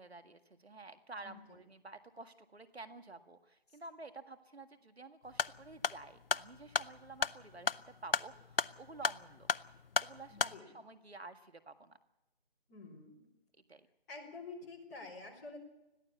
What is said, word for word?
হয়ে দাঁড়িয়েছে যে হ্যাঁ, একটু আরাম জি। করে নিই বা এত কষ্ট করে কেন যাবো? কিন্তু আমরা এটা ভাবছি না যে যদি আমি কষ্ট করে যাই, আমি যে সময়গুলো আমার পরিবারের সাথে পাবো, ওগুলো অমূল্য। ওগুলো আসলে জি। আমরা সময় গিয়ে আর ফিরে পাবো না। হুম। এটাই। একদমই ঠিক তাই। আসলে